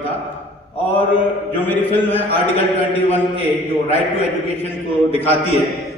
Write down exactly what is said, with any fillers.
था। और जो मेरी फिल्म है आर्टिकल इक्कीस ए जो राइट टू एजुकेशन को दिखाती है,